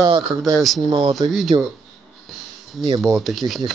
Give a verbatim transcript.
Когда я снимал это видео, не было таких никаких.